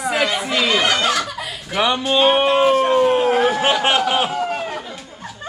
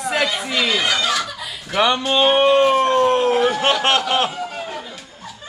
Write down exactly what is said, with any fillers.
Sexy! Come on!